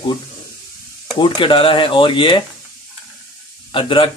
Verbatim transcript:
कूट कूट के डाला है और ये अदरक